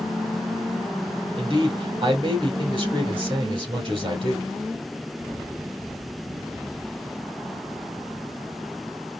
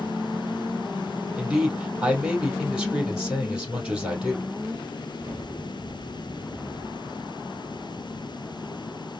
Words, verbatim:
Indeed, I may be indiscreet in saying as much as I do.